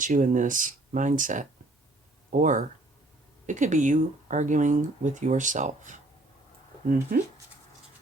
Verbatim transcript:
you in this mindset. Or it could be you arguing with yourself. Mm-hmm.